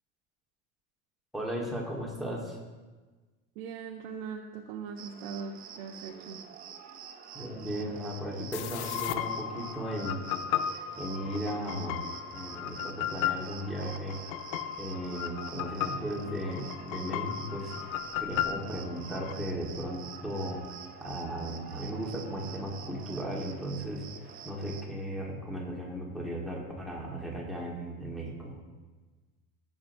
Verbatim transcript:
Hola Isa, ¿cómo estás? Bien, Ronald, ¿tú cómo has estado? ¿Qué has hecho? Bien, bien, nada, por aquí pensando un poquito en, en ir a, eh, de pronto planear algún viaje, eh, como sé que tú eres de, de México, pues quería como preguntarte de pronto, ah, a mí me gusta como el tema cultural, entonces no sé qué recomendaciones me podrías dar para hacer allá en, en México.